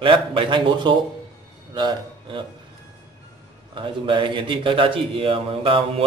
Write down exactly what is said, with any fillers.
led bảy thanh bốn số đây. Đấy, dùng để hiển thị các giá trị mà chúng ta muốn